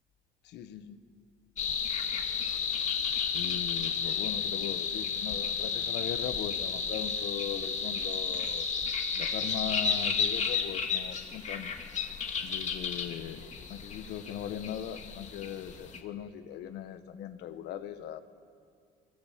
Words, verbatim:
Sí, sí, sí. Y pues bueno, ¿qué te puedo decir? Nada, gracias a la guerra pues avanzaron todo lo que son los, las armas de guerra pues como montan desde tanquecitos que no valían nada, tanques buenos y de aviones también regulares a